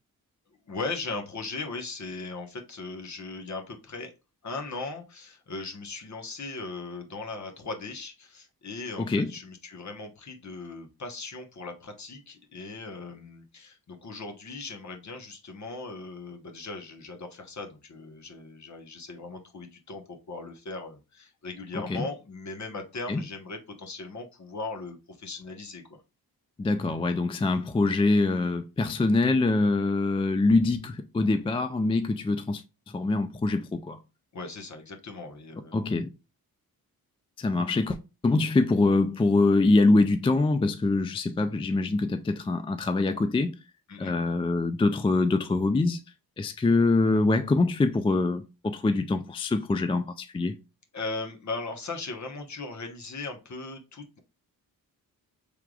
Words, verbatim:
Ouais, j'ai un projet, oui, c'est en fait, heu, je il y a à peu près un an, heu, je me suis lancé, heu, dans la trois D et en fait, OK. je me suis vraiment pris de passion pour la pratique et hem, donc aujourd'hui, j'aimerais bien justement, heu, bah, déjà, je j'adore faire ça, donc heu, j'ai j'arrive j'essaye vraiment de trouver du temps pour pouvoir le faire, heu, OK. régulièrement, mais même à terme, OK. j'aimerais potentiellement pouvoir le professionnaliser, quoi. D'accord, ouais, donc c'est un projet, heu, personnel, heu, ludique au départ, mais que tu veux transformer en projet pro, quoi? Ouais, c'est ça, exactement, et O heu OK, ça marche et co comment tu fais pour, heu, pour, heu, y allouer du temps? Parce que je sais pas, j'imagine que tu as peut-être un un travail à côté, mmh mh. heu, d'autres, d'autres hobbies. Est-ce que ouais, comment tu fais pour, heu, pour trouver du temps pour ce projet-là en particulier? Hem, bah, alors ça, j'ai vraiment dû organiser un peu toute